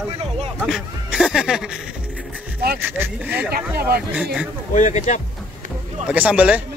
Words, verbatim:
Oh ya kecap. Pakai sambal ya?